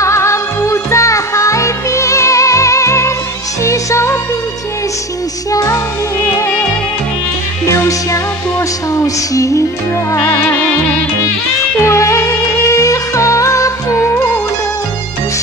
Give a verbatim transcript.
不在海边，携手并肩心相连，留下多少心愿。